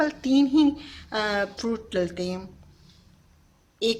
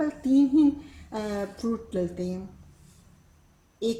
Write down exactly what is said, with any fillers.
Apple, तीन ही fruit डलते हैं। एक